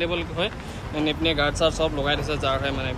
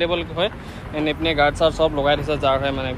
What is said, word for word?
হয় এনে পিনে গাৰ্ড চাৰ্ড চব লগাই দিছে যাৰ হয় মানে